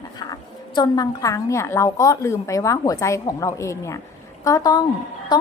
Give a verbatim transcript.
นะคะจนบางครั้งเนี่ยเราก็ลืมไปว่าหัวใจของเราเองเนี่ยก็ต้องต้อง